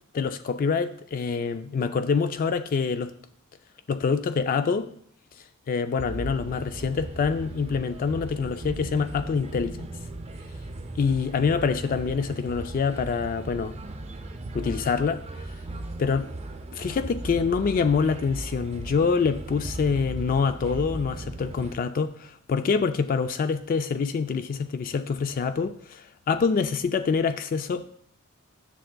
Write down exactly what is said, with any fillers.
de los copyright. Eh, me acordé mucho ahora que los, los productos de Apple, eh, bueno, al menos los más recientes, están implementando una tecnología que se llama Apple Intelligence. Y a mí me apareció también esa tecnología para, bueno, utilizarla. Pero fíjate que no me llamó la atención. Yo le puse no a todo, no acepto el contrato. ¿Por qué? Porque para usar este servicio de inteligencia artificial que ofrece Apple, Apple necesita tener acceso